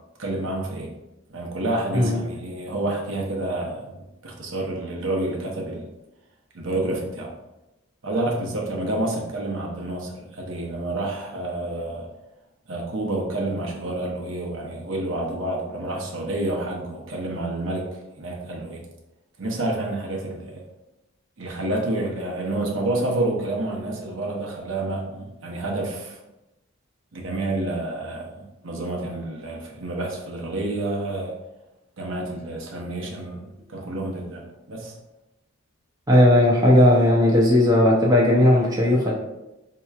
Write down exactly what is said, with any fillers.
اتكلم معاهم في ايه، يعني كلها حديث. مم. يعني هو حكيها كده باختصار للراجل اللي كتب ال- البيوجرافي بتاعه. عايز اعرف بالظبط لما جه مصر اتكلم مع عبد الناصر قال ايه، لما راح آه، آه، كوبا واتكلم مع شوار قال له ايه، ويعني وايه اللي وعدوا بعض، ولما راح السعوديه وحج واتكلم مع الملك هناك قال له ايه. كان نفسي اعرف عن الحاجات اللي اللي خلته، يعني ان هو موضوع سفر وكلامه مع الناس اللي بره ده خلاها ما- يعني هدف لجميع المنظمات، يعني المباحث الفيدراليه، جماعه الاسلام نيشن، كان كلهم ضد. بس أيوة، أيوة، حاجة يعني لذيذة، هتبقى جميلة ومشيقة.